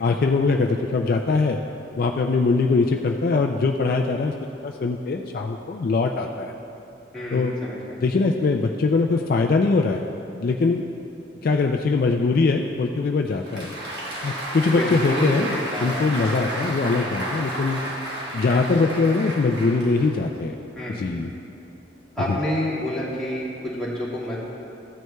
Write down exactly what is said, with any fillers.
आखिर में वो क्या करता है, चुपचाप जाता है, वहाँ पे अपनी मुंडी को नीचे करता है और जो पढ़ाया जा रहा है उसको पूरा सुन के शाम को लौट आता है। तो हुँ, समझ गया। देखिए ना, इसमें बच्चे को ना कोई फ़ायदा नहीं हो रहा है, लेकिन क्या करें, बच्चे की मजबूरी है, बोलते हुए वो जाता है। कुछ बच्चे होते हैं उनको मज़ा आता है, वो अलग बात है, लेकिन ज़्यादातर बच्चे हैं ना इस मजबूरी में ही जाते हुँ, हैं। जी। हुँ। आपने बोला कि कुछ बच्चों को मत